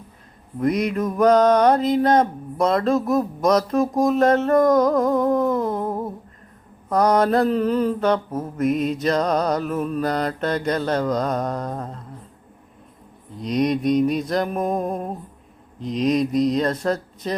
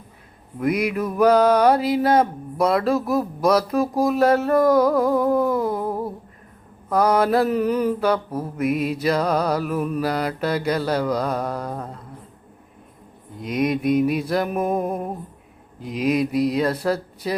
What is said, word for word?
వీడువారిన బడుగు బతుకులలో ఆనందపు బీజాలు నాటగలవా? ఏది నిజమో ఏది అసత్యం